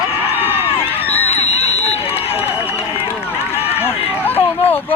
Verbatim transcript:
I don't know, bro.